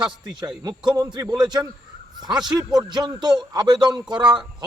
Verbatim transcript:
শাস্তি চাই। মুখ্যমন্ত্রী বলেছেন ফাঁসি পর্যন্ত আবেদন করা